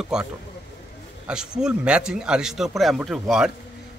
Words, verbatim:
cotton আর ফুল matching আর এর সাথে উপরে এমব্রয়ডারি ওয়ার্ক